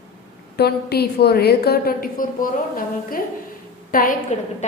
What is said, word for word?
Twenty four எதுக்காக twenty four போகிறோம்? நமக்கு டைம் கணக்கு